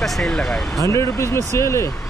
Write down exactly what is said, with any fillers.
का सेल लगा है, हंड्रेड रुपीज़ में सेल है।